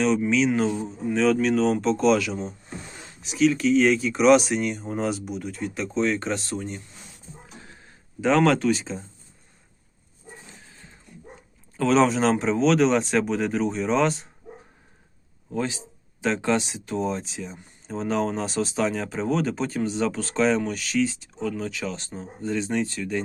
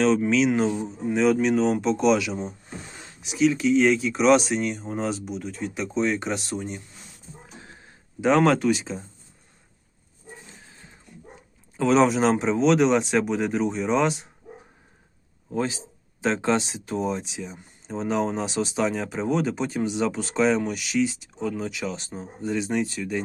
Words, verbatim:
Неодмінно, неодмінно вам покажемо, скільки і які красені у нас будуть від такої красуні. Да, матуська? Вона вже нам приводила, це буде другий раз. Ось така ситуація. Вона у нас остання приводить, потім запускаємо шість одночасно з різницею день.